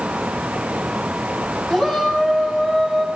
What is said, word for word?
(no speech)